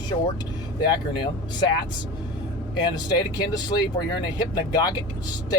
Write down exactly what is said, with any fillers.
short, the acronym, SATS, and a state akin to sleep where you're in a hypnagogic state.